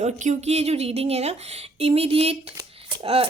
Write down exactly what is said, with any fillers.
और क्योंकि ये जो रीडिंग है ना इमीडिएट